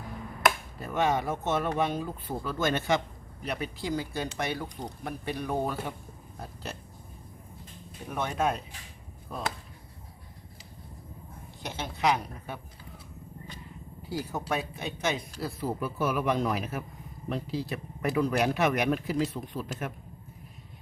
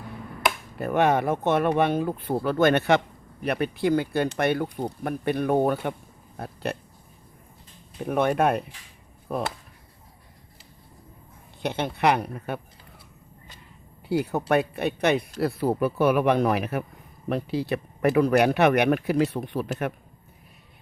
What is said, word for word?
แต่ว่าเราก็ระวังลูกสูบเราด้วยนะครับอย่าไปทิ่มไม่เกินไปลูกสูบมันเป็นโลนะครับอาจจะเป็นรอยได้ก็แค่ข้างๆนะครับที่เข้าไปใกล้ๆสูบแล้วก็ระวังหน่อยนะครับบางทีจะไปโดนแหวนถ้าแหวนมันขึ้นไม่สูงสุดนะครับ